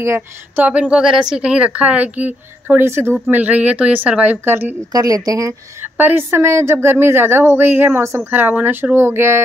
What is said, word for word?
है। तो अब इनको अगर ऐसे कहीं रखा है कि थोड़ी सी धूप मिल रही है तो ये सरवाइव कर कर लेते हैं। पर इस समय जब गर्मी ज़्यादा हो गई है, मौसम ख़राब होना शुरू हो गया है,